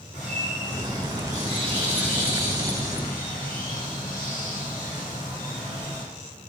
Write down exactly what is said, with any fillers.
(no speech)